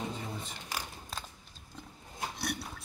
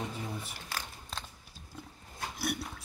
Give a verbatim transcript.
делать.